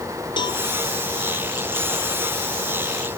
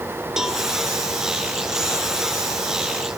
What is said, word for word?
(no speech)